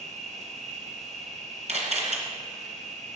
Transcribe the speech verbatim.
(no speech)